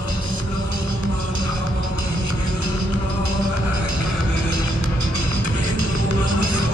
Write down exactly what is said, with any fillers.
(no speech)